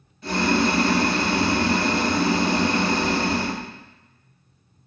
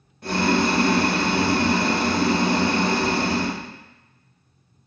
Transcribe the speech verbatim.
(no speech)